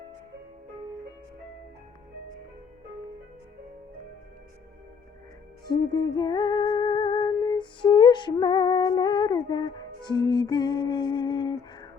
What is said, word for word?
Chiydigan shishmalarda chiydi